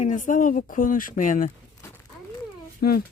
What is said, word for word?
Ama bu konuşmayanı. Anne. Hı.